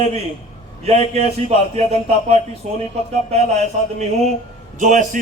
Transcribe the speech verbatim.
भी यह एक ऐसी भारतीय जनता पार्टी सोनीपत का पहला ऐसा आदमी हूं जो ऐसी